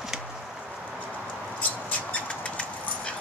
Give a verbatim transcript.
(no speech)